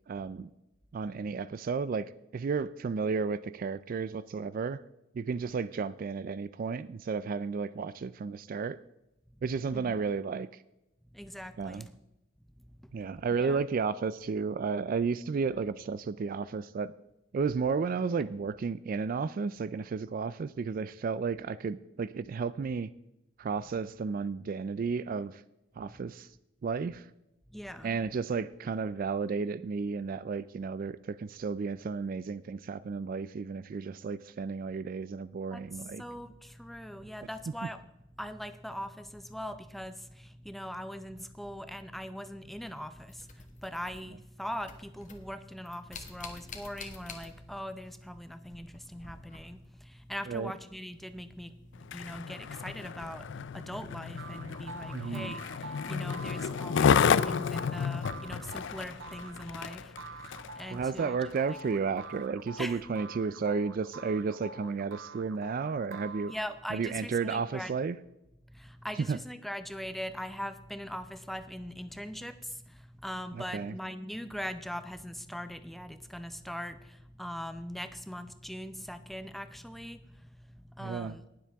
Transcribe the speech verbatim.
um, on any episode. Like if you're familiar with the characters whatsoever, you can just like jump in at any point instead of having to like watch it from the start, which is something I really like. Uh, Exactly. yeah, I really Yeah. like The Office too. I, I used to be like obsessed with The Office, but it was more when I was like working in an office, like in a physical office, because I felt like I could like it helped me process the mundanity of office life. Yeah. And it just like kind of validated me in that like, you know, there there can still be some amazing things happen in life, even if you're just like spending all your days in a boring That's like so true. Yeah, that's why I like The Office as well because, you know, I was in school and I wasn't in an office, but I thought people who worked in an office were always boring or like, oh, there's probably nothing interesting happening. And after right. watching it, it did make me, you know, get excited about adult life and be like, Hmm. hey, you know, there's all kinds of things in the, you know, simpler things in life. And Well, how's to that worked just out like for you after? Like you said you're twenty-two, so are you just are you just like coming out of school now, or have you yeah, I have you just entered recently office grad life? I just recently graduated. I have been in office life in internships, um, but Okay. my new grad job hasn't started yet. It's gonna start um, next month, June second, actually. Yeah. Um,